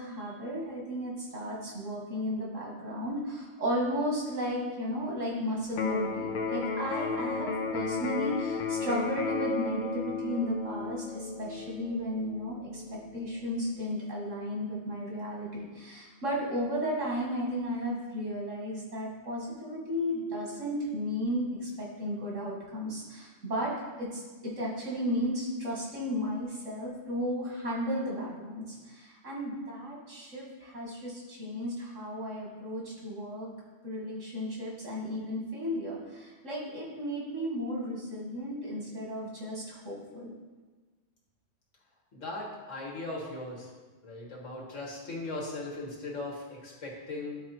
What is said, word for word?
habit, I think it starts working in the background, almost like, you know, like muscle memory. Like I, I have personally struggled with negativity in the past, especially when, you know, expectations didn't align with my reality. But over the time, I think I have realized that positivity doesn't mean expecting good outcomes, but it's it actually means trusting myself to handle the bad ones. And that shift has just changed how I approached work, relationships, and even failure. Like it made me more resilient instead of just hopeful. That idea of yours, right, about trusting yourself instead of expecting